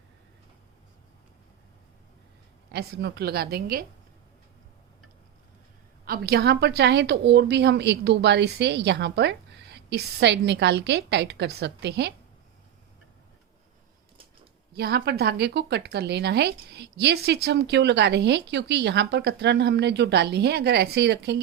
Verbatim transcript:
ऐसे नोट लगा देंगे। अब यहाँ पर चाहें तो और भी हम एक दो बार इसे यहाँ पर इस साइड निकाल के टाइट कर सकते हैं। यहाँ पर धागे को कट कर लेना है। ये स्टिच हम क्यों लगा रहे हैं, क्योंकि यहाँ पर कतरन हमने जो डाली है अगर ऐसे ही रखेंगे